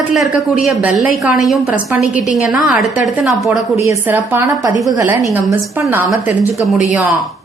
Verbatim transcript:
பக்கத்துல இருக்கக்கூடிய bell ஐகானையும் press பண்ணிக்கிட்டீங்கன்னா அடுத்தடுத்து நான் போடக்கூடிய சிறப்பான பதிவுகளை நீங்க மிஸ் பண்ணாம தெரிஞ்சுக்க முடியும்.